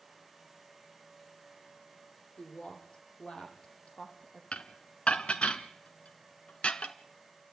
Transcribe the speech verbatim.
He walked, laughed, talked, and